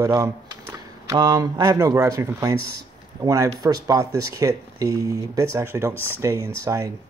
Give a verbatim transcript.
But um, um, I have no gripes and complaints. When I first bought this kit, the bits actually don't stay inside